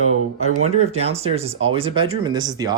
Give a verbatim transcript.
So I wonder if downstairs is always a bedroom and this is the